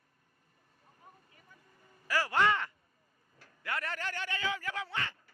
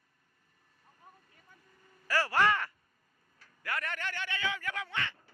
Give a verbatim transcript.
เออว่าเดี๋ยวเดี๋ยวเดี๋ยวเดี๋ยวเดี๋ยวอย่าเพิ่งว่า